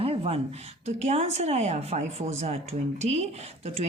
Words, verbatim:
है वन। तो क्या आंसर आया, फाइव फोर ज़ा ट्वेंटी। तो